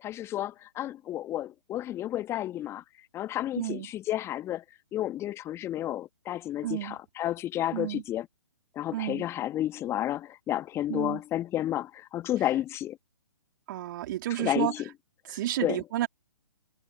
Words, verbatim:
他是说，啊，我我我肯定会在意嘛。然后他们一起嗯。去接孩子，因为我们这个城市没有大型的机嗯。场，他要去芝加哥去嗯。接，然后陪着嗯。孩子一起玩了两天多，嗯。三天吧，然后住在一起。啊，也就住是说，在一起，即使离对。婚了